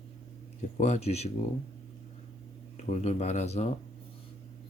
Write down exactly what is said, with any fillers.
이렇게 꼬아주시고 돌돌 말아서